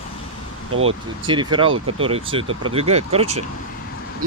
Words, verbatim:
Вот, те рефералы, которые все это продвигают. Короче,